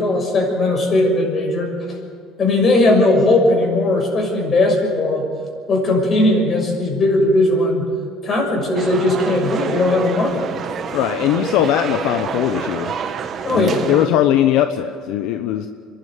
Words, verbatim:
Oh, Sacramento State, a mid-major. I mean, they have no hope anymore, especially in basketball, of competing against these bigger Division One conferences. They just can't do it. They don't have the money. Right, and you saw that in the Final Four this year. Oh, yeah. There was hardly any upsets. It, it was